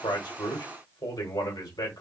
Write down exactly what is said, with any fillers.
cried Scrooge, folding one of his bed